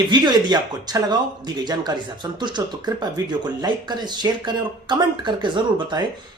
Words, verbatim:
video यदि आपको अच्छा लगा हो, दी गई जानकारी से आप संतुष्ट हो तो कृपया वीडियो को लाइक करें, शेयर करें और कमेंट करके जरूर बताएं